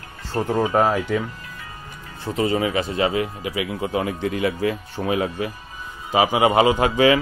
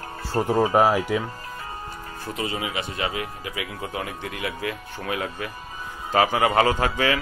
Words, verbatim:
সতেরোটা আইটেম সতেরো জনের কাছে যাবে। এটা প্যাকিং করতে অনেক দেরি লাগবে, সময় লাগবে। তো আপনারা ভালো থাকবেন।